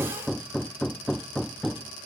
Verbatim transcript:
(no speech)